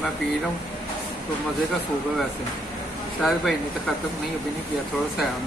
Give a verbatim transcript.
मैं पी रहा हूँ तो मज़े का सूप है। वैसे शायद भाई ने तो ख़त्म नहीं अभी नहीं किया, थोड़ा सा है।